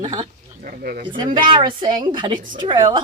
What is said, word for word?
It's embarrassing, but it's true.